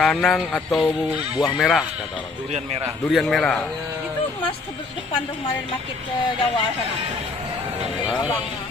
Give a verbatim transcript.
Anang atau buah merah kata orang. Durian merah. Durian merah. Itu Mas depan tuh kemarin market ke Jawa sana.